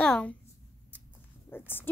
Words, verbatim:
So let's do